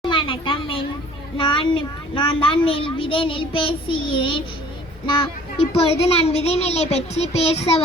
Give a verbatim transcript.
வணக்கம். நான் நான் தான் நெல் விதை நெல் பேசுகிறேன். நான் இப்பொழுது நான் விதைநிலை பற்றி பேச